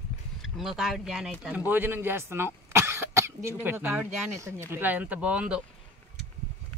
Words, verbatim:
ఇంకొక ఆవిడ జాయిన్ అవుతాను, భోజనం చేస్తున్నాం. దీంట్లో ఇంకొక ఆవిడ జాయిన్ అవుతాను చెప్పి ఇట్లా ఎంత బాగుందో.